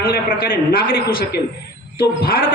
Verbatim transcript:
चांगल्या प्रकारे नागरिक होऊ शकेल तो भारत